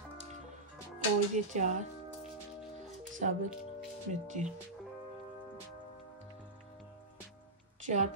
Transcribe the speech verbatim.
और ये चार साबुत मिर्ची, चार